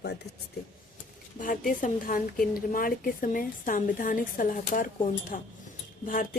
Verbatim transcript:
उत्पादित थे। भारतीय संविधान के निर्माण के समय संवैधानिक सलाहकार कौन था? भारतीय